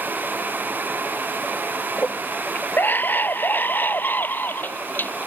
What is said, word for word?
(no speech)